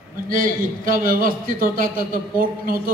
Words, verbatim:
म्हणजे इतका व्यवस्थित होता तर पोट नव्हतं